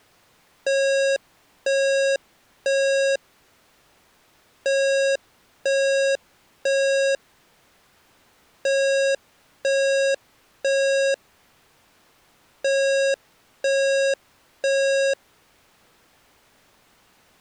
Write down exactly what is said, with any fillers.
(no speech)